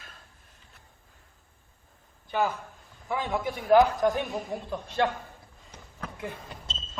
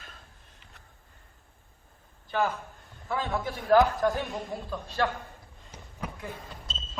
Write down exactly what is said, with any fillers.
자, 방향이 바뀌었습니다. 자, 선생님 봉부터 시작. 오케이.